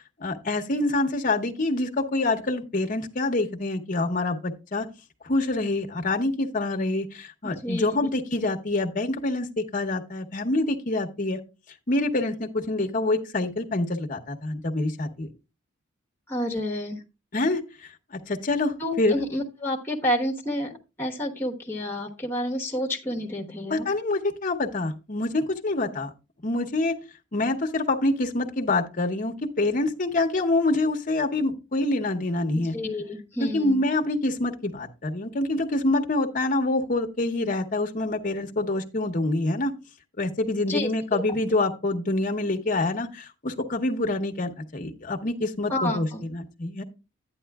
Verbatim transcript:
अ, ऐसे इंसान से शादी की जिसका कोई आजकल पेरेंट्स क्या देखते हैं कि हमारा बच्चा खुश रहे, रानी की तरह रहे, अ, जी, जॉब जी। देखी जाती है, बैंक बैलेंस देखा जाता है, फैमिली देखी जाती है। मेरे पेरेंट्स ने कुछ नहीं देखा, वो एक साइकिल पंचर लगाता था जब मेरी शादी हुई। अरे! हैं? अच्छा चलो तो अ, फिर मतलब आपके पेरेंट्स ने ऐसा क्यों किया? आपके बारे में सोच क्यों नहीं रहे थे वो? पता नहीं मुझे क्या पता, मुझे कुछ नहीं पता। मुझे मैं तो सिर्फ़ अपनी किस्मत की बात कर रही हूँ कि पेरेंट्स ने क्या किया वो मुझे उससे अभी कोई लेना-देना नहीं है। जी, क्योंकि हुँ। मैं अपनी किस्मत की बात कर रही हूँ, क्योंकि जो किस्मत में होता है ना वो होके ही रहता है, उसमें मैं पेरेंट्स को दोष क्यों दूँगी, है ना? वैसे भी जी, ज़िंदगी में सही कभी भी बात जो है। आपको दुनिया में लेके आया है ना, उसको कभी बुरा नहीं कहना चाहिए, अपनी किस्मत को हाँ, दोष हाँ। देना चाहिए।